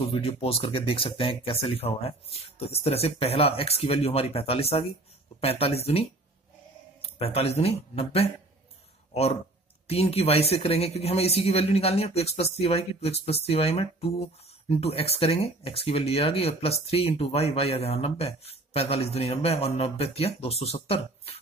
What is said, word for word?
Video pause करके देख सकते हैं कैसे लिखा हुआ है। तो इस तरह से पहला x की वैल्यू हमारी पैंतालीस आ गई, तो पैंतालीस दुनी पैंतालीस दुनी नब्बे, और तीन की y से करेंगे क्योंकि हमें इसी की वैल्यू निकालनी है, to x plus three Y की। To x plus three Y में टू इंटू एक्स करेंगे, x की वैल्यू आ गई, और plus three into Y, Y आ गया नब्बे, पैंतालीस दुनी नब्बे और नब्बे तिया दो सौ सत्तर।